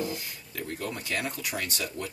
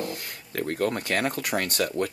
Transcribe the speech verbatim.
There we go, mechanical train set with